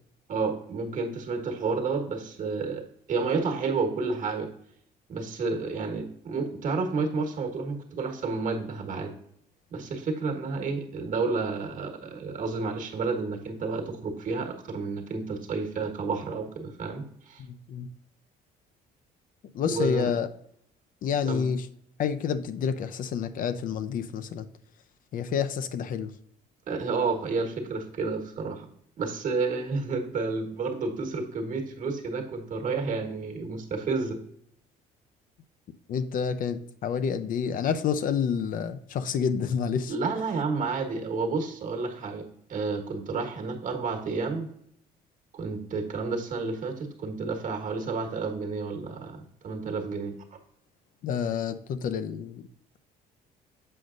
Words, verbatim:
آه، ممكن أنت سمعت الحوار دوّة، بس آه، هي مَيّتها حلوة وكل حاجة، بس آه، يعني م تعرف مَيّة مرسى مطروح ممكن تكون أحسن من مَيّة دهب عادي، بس الفكرة إنها إيه، دولة آه، قصدي معلش بلد إنك أنت بقى تخرج فيها أكتر من إنك أنت تصيّف فيها كبحر أو كده فاهم؟ بص هي يعني وكم ش- حاجة كده بتديلك إحساس إنك قاعد في المالديف مثلا. هي فيها إحساس كده حلو. آه، هي الفكرة في كده بصراحة، بس آه، أنت برضه بتصرف كمية فلوس هناك وأنت رايح يعني مستفزة. أنت كانت حوالي قد إيه؟ أنا عارف إن هو سؤال شخصي جدا معلش. لا لا يا عم عادي، هو بص أقول لك حاجة، آه كنت رايح هناك أربع أيام، كنت الكلام ده السنة اللي فاتت، كنت دافع حوالي سبعة آلاف جنيه ولا تمن تلاف جنيه. ده توتال